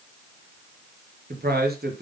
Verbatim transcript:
Surprised at